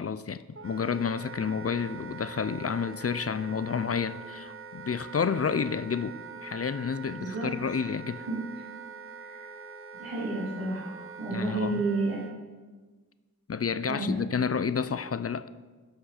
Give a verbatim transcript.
خلاص يعني مجرد ما مسك الموبايل ودخل عمل سيرش عن موضوع معين بيختار الرأي اللي يعجبه. حاليا الناس بقت بتختار بالظبط. الرأي اللي يعجبها. دي حقيقة بصراحة يعني هو والله. ما بيرجعش إذا يعني كان الرأي ده صح ولا لأ.